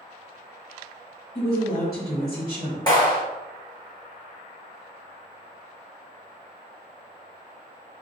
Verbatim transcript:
He was allowed to do as he chose.